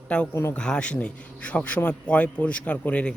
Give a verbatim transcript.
একটাও কোনো ঘাস নেই, সবসময় পয় পরিষ্কার করে রেখে